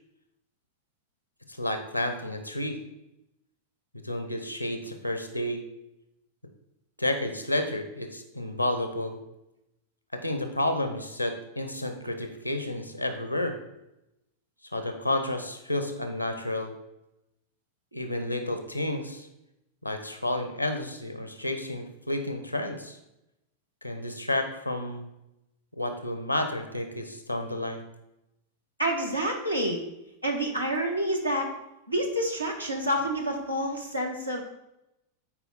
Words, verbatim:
It's like planting a tree. You don't get shade the first day, but decades later, it's invaluable. I think the problem is that instant gratification is everywhere, so the contrast feels unnatural. Even little things, like scrolling endlessly or chasing fleeting trends, can distract from what will matter decades down the line. Exactly. And the irony is that these distractions often give a false sense of